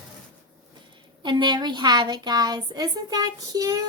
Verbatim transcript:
And there we have it, guys. Isn't that cute?